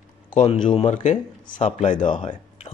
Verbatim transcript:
কনজিউমারকে supply দেওয়া হয়।